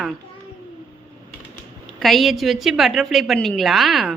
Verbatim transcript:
கை வச்சு வச்சு பட்டர்ஃப்ளை பண்ணிங்களா?